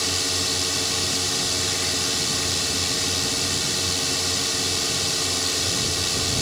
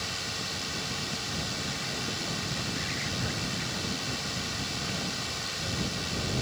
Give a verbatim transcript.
(no speech)